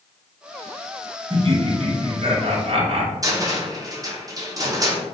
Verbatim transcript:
(no speech)